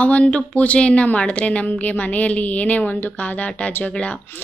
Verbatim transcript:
ಆ ಒಂದು ಪೂಜೆಯನ್ನು ಮಾಡಿದ್ರೆ ನಮಗೆ ಮನೆಯಲ್ಲಿ ಏನೇ ಒಂದು ಕಾದಾಟ ಜಗಳ